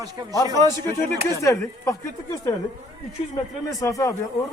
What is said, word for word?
Başka bir şey Arkadaşı yok. götürdük gösterdik. Bak götürdük gösterdik. iki yüz metre mesafe abi. Orada